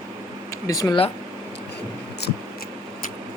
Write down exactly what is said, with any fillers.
বিসমিল্লাহ।